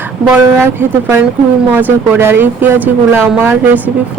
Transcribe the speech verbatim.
বড়রা খেতে পারেন খুবই মজা করে। আর এই পেঁয়াজিগুলো আমার রেসিপি